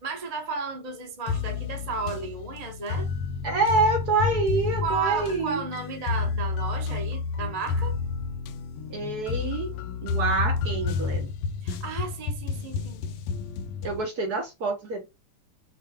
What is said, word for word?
Mas tu tá falando dos esmaltes daqui dessa Oli Unhas, é? É, eu tô aí, eu qual, tô aí. Qual é o nome da, da loja aí, da marca? A W A England. Ah, sim, sim, sim, sim. Eu gostei das fotos dele.